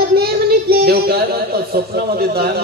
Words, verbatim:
देव काय म्हणतात स्वप्नामध्ये दान